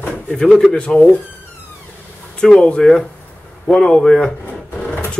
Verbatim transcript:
if you look at this hole, two holes here, one hole there,